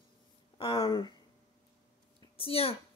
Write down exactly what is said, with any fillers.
Um, so yeah,